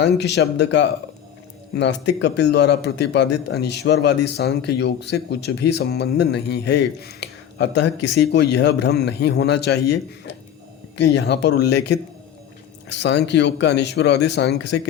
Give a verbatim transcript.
सांख्य शब्द का नास्तिक कपिल द्वारा प्रतिपादित अनीश्वरवादी सांख्य योग से कुछ भी संबंध नहीं है। अतः किसी को यह भ्रम नहीं होना चाहिए कि यहाँ पर उल्लेखित सांख्य योग का अनीश्वरवादी सांख्य से